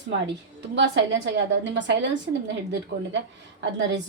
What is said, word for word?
ಮಾಡಿ ತುಂಬ ಸೈಲೆನ್ಸ್ ಆಗಿ ಅದು ನಿಮ್ಮ ಸೈಲೆನ್ಸ್ ನಿಮ್ಮನ್ನ ಹಿಡಿದಿಟ್ಕೊಂಡಿದೆ. ಅದನ್ನ ರಿಸ್